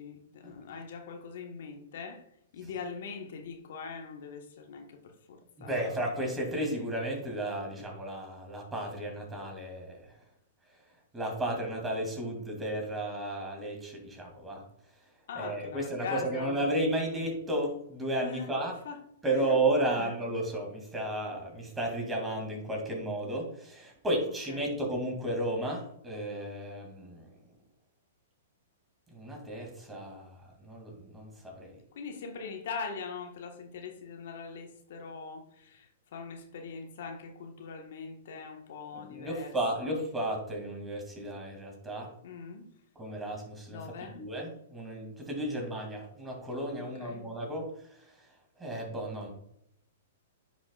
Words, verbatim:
Hai già qualcosa in mente? Idealmente dico, eh, non deve essere neanche per forza. Beh, fra queste tre sicuramente da, diciamo, la, la patria natale, la patria natale sud, terra, Lecce, diciamo, va. Ah, Eh, questa è una cosa che non magari. avrei mai detto due anni fa, però ora non lo so, mi sta, mi sta richiamando in qualche modo. Poi ci metto Ok. comunque Roma, ehm, una terza, non, lo- non saprei. Quindi sempre in Italia, non te la sentiresti di andare all'estero, fare un'esperienza anche culturalmente un po' Le ho, fa- le ho diversa? fatte le università in realtà, Mm. come Erasmus, ne ho fatti Dove? due, uno in, tutte e due in Germania, uno a Colonia e Ok. uno a Monaco. Eh, boh, no,